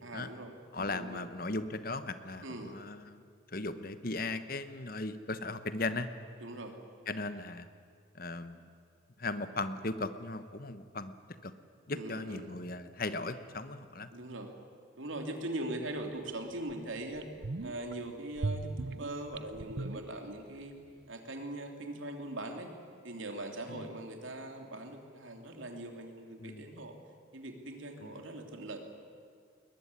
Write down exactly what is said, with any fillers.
À, Đó, đúng rồi. họ làm, à, nội dung trên đó hoặc là họ, Ừm. ờ, sử dụng để P-R cái nơi cơ sở họ kinh doanh á. Đúng rồi. Cho nên là, ờ, ha, một phần tiêu cực nhưng mà cũng một phần tích cực, giúp cho Ừm. nhiều người, à, thay đổi cuộc sống của họ lắm. Đúng rồi, đúng rồi, giúp cho nhiều người thay đổi cuộc sống chứ mình thấy, ơ, ờ, nhiều cái, ơ, YouTuber hoặc là nhiều người mà làm những cái, à, kênh, a, kinh doanh buôn bán đấy, thì nhờ mạng xã hội Ừm. mà người ta bán được hàng rất là nhiều và nhiều người biết đến họ, cái việc kinh doanh của họ rất là thuận lợi.